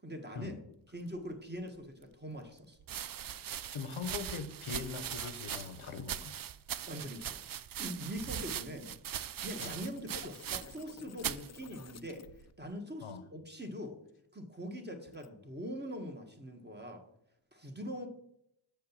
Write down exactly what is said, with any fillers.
근데 나는 음. 개인적으로 비엔나 소세지가 더 맛있었어. 그럼 한국의 비엔나 소세지랑 다른 건가? 완전히 이, 이 소세지는 그냥 양념도 필요 없어. 소스도 있긴 있는데 나는 소스 어. 없이도 그 고기 자체가 너무너무 맛있는 거야. 부드러운